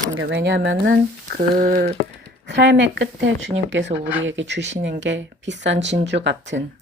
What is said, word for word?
그러니까 왜냐면은 그 삶의 끝에 주님께서 우리에게 주시는 게 비싼 진주 같은